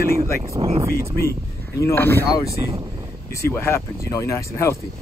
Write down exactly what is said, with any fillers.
Really like spoon feeds me, and you know, I mean, obviously, you see what happens. You know, you're nice and healthy.